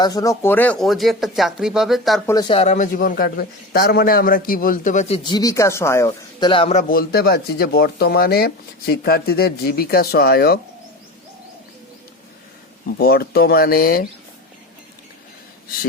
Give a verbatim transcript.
পড়াশোনা করে ও যে একটা চাকরি পাবে, তার ফলে সে আরামে জীবন কাটবে। তার মানে আমরা কি বলতে পারছি? জীবিকা সহায়ক। তাহলে আমরা বলতে পারছি যে বর্তমানে শিক্ষার্থীদের জীবিকা সহায়ক, বর্তমানে